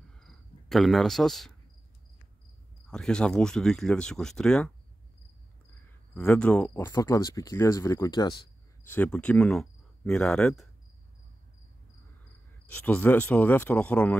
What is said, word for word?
Καλημέρα σας. Αρχές Αυγούστου δύο χιλιάδες είκοσι τρία. Δέντρο ορθόκλαδης ποικιλίας βρικοκιάς σε υποκείμενο Mira Red. Στο, δε, στο δεύτερο χρόνο